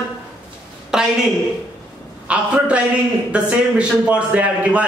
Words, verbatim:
training. After training, the same mission pods they had given,